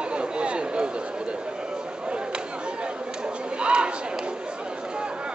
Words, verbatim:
有波线二的，对不对？